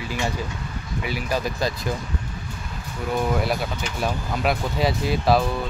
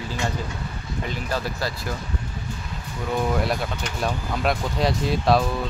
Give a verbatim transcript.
Building আছে, বিল্ডিংটাও দেখতে পাচ্ছ। পুরো এলাকাটা দেখলাম। আমরা কোথায় আছি তাও